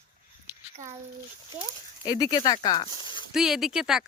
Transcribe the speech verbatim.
কালকে এদিকে তাকা, তুই এদিকে তাকা।